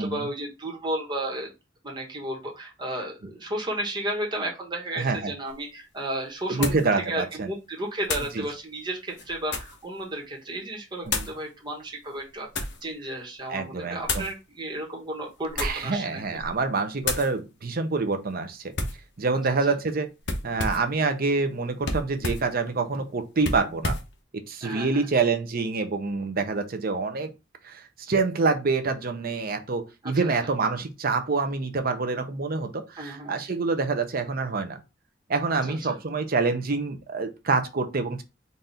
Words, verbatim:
হয়তোবা ওই যে দুর্বল বা মানে কি বলবো আ শোষণের শিকার হইতাম। এখন দেখা হ্যাঁ, গেছে যে হ্যাঁ। না আমি আ শোষণ রুখে দাঁড়াতে থেকে আরকি পারছেন। মুক্তি রুখে জি, দাঁড়াতে জি। পারছি নিজের ক্ষেত্রে বা অন্যদের ক্ষেত্রে। এই জিনিসগুলো হুম। কিন্তু ভাই একটু মানসিকভাবে একটু চেঞ্জ আসছে আমার মনে একদম, হয়। একদম। আপনার কি এরকম কোন পরিবর্তন আসছে হ্যাঁ, নাকি? হ্যাঁ, আমার মানসিকতার ভীষণ পরিবর্তন আসছে। যেমন আচ্ছা, দেখা আচ্ছা। যাচ্ছে যে আ আমি আগে মনে করতাম যে, যে কাজ আমি কখনো করতেই পারব না। ইটস হ্যাঁ, রিয়ালি হ্যাঁ। চ্যালেঞ্জিং এবং দেখা যাচ্ছে যে অনেক স্ট্রেংথ লাগবে এটার জন্যে। এত আচ্ছা, ইভেন এত আচ্ছা। মানসিক চাপও আমি নিতে পারব না এরকম মনে হতো। হ্যাঁ, হ্যাঁ। আর সেগুলো দেখা যাচ্ছে এখন আর হয় না। এখন আচ্ছা, আমি আচ্ছা। সবসময় চ্যালেঞ্জিং আ কাজ করতে এবং